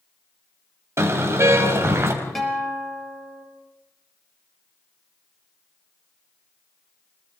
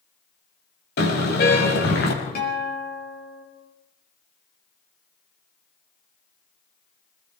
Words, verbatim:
(no speech)